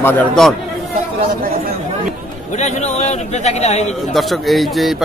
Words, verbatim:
বাজার দর দর্শক এই যে